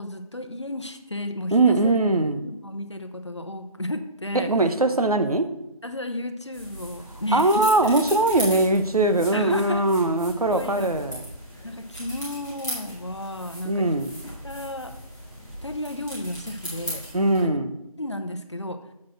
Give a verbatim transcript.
ずっと家にいてもうひたすらを見てることが多くって、えごめんひたすら何？ひたすら YouTube を、ね、ああ面白いよね YouTube うんうん分かる分かる。なんか昨日はなんか、うん、イタリア料理のシェフで、うん、なんですけど